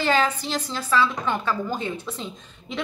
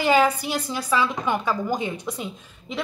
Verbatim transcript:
é assim, assim, assado, pronto, acabou, morreu. Tipo assim, e